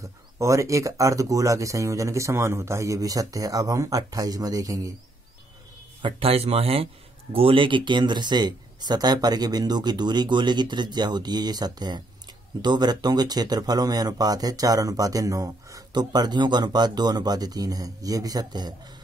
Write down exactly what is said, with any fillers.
और एक अर्धगोला के संयोजन के समान होता है। ये भी सत्य है। अब हम अट्ठाईसवां देखेंगे। अट्ठाईसवां है गोले के केंद्र से सतह पर के बिंदु की दूरी गोले की त्रिज्या होती है। ये सत्य है। दो वृत्तों के क्षेत्रफलों में अनुपात है चार अनुपात नौ, तो परिधियों का अनुपात दो अनुपात तीन है। ये भी सत्य है।